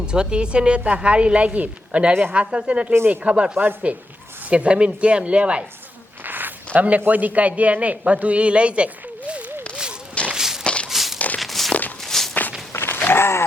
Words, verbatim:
જોતી છે ને તો હારી લાગી અને હવે હાસલ છે ને એટલે એને ખબર પડશે કે જમીન કેમ લેવાય. અમને કોઈ દી કાંઈ દે નહીં, બધું એ લઈ જાય.